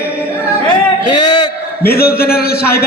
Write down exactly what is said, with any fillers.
major general Saheb